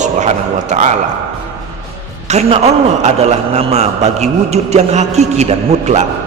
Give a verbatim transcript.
Subhanahu wa ta'ala. Karena Allah adalah nama bagi wujud yang hakiki dan mutlak.